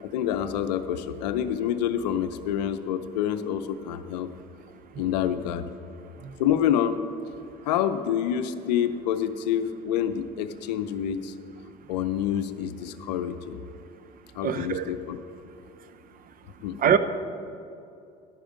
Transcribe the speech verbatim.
I think that answers that question. I think it's majorly from experience, but parents also can help in that regard. So moving on, how do you stay positive when the exchange rate or news is discouraging? How do you stay positive? I don't